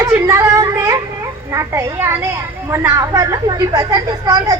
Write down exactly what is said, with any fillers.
చిన్నగా ఉంది నా టై అని మొన్న ఆఫర్లో ఫిఫ్టీ పర్సెంట్ డిస్కౌంట్